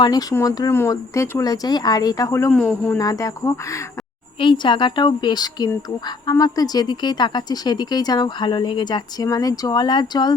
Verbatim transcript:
অনেক সমুদ্রের মধ্যে চলে যাই। আর এটা হলো মোহনা। দেখো এই জায়গাটাও বেশ, কিন্তু আমার তো যেদিকেই তাকাচ্ছি সেদিকেই যেন ভালো লেগে যাচ্ছে, মানে জল আর জল